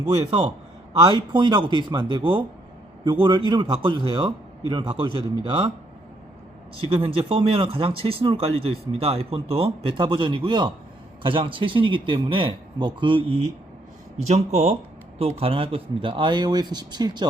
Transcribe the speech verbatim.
정보에서 아이폰이라고 되어 있으면 안 되고 요거를 이름을 바꿔주세요. 이름을 바꿔주셔야 됩니다. 지금 현재 펌웨어는 가장 최신으로 깔려져 있습니다. 아이폰도 베타 버전이고요. 가장 최신이기 때문에 뭐 그 이, 이전 것도 가능할 것입니다. 아이오에스 십칠 점